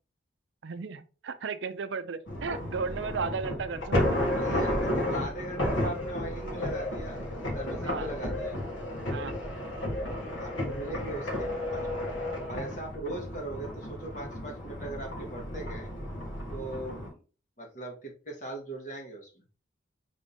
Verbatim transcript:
अरे अरे कैसे पढ़ रहे, दौड़ने में तो आधा घंटा खर्च होता आधे घंटे में आपने ऑयलिंग में लगा दिया, सर्विसिंग में लगा दिया, है। हाँ आप मिलेंगे उसके पाँच मिनट, और ऐसा आप रोज करोगे तो सोचो पाँच पाँच मिनट अगर आपके बढ़ते गए तो मतलब कितने साल जुड़ जाएंगे उसमें।